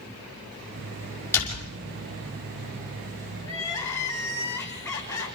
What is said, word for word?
(no speech)